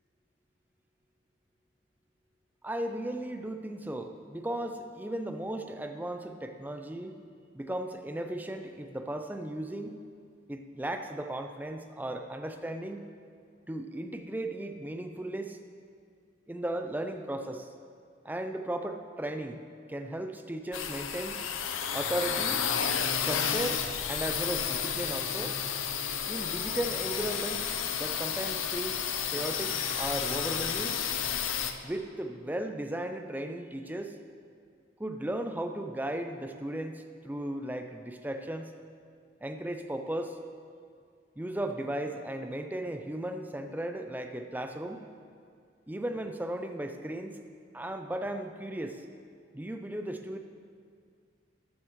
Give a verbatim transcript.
I really do think so because even the most advanced technology becomes inefficient if the person using it lacks the confidence or understanding to integrate it meaningfulness in the learning process, and proper training can help teachers maintain authority, structure, and as well as discipline also in digital environments that sometimes feel chaotic or overwhelming. With well designed training, teachers could learn how to guide the students through like distractions, encourage purpose use of device, and maintain a human centered like a classroom even when surrounding by screens. Um, but I'm curious, do you believe the students